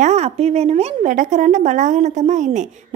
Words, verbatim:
එයා අපි වෙනුවෙන් වැඩ කරන්න බලාගෙන තමයි ඉන්නේ.